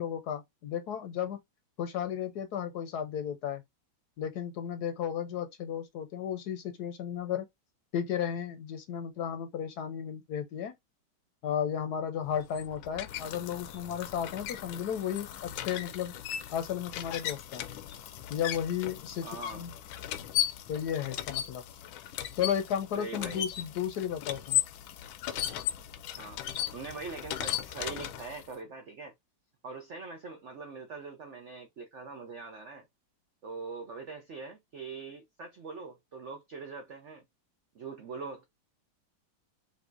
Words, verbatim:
लोगों का। देखो जब खुशहाली रहती है तो हर कोई साथ दे देता है, लेकिन तुमने देखा होगा जो अच्छे दोस्त होते हैं वो उसी सिचुएशन में अगर टिके रहें जिसमें मतलब हमें परेशानी मिल रहती है, आ, या हमारा जो हार्ड टाइम होता है, अगर लोग उसमें हमारे साथ हैं तो समझ लो वही अच्छे मतलब असल में तुम्हारे दोस्त हैं, या वही सिचुएशन। तो ये है इसका मतलब। चलो एक काम करो तुम दूसरी दूसरी बताओ तुम। तुमने भाई लेकिन सही लिखा है कविता, ठीक है। और उससे ना वैसे मतलब मिलता जुलता मैंने एक लिखा था, मुझे याद आ रहा है। तो कविता ऐसी है कि सच बोलो तो लोग चिढ़ जाते हैं, झूठ बोलो